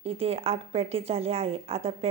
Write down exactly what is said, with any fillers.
इथे आठ पॅटी झाले आहे. आता